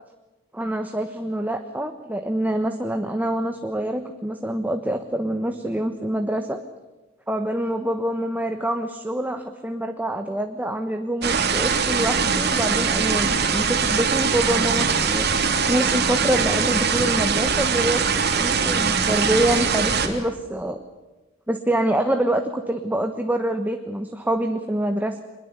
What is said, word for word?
أنا شايفة إنه لأ، لإن مثلا أنا وأنا صغيرة كنت مثلا بقضي أكتر من نص اليوم في المدرسة، فعقبال ما بابا وماما يرجعوا من الشغل أنا حرفيا برجع أتغدى أعمل الهوم ورك في أوضتي لوحدي وبعدين أنام. مكنتش بشوف بابا وماما كتير، كانت الفترة اللي قبل دخول المدرسة اللي هي التربية مش عارف ايه بس بس يعني أغلب الوقت كنت بقضي برا البيت مع صحابي اللي في المدرسة.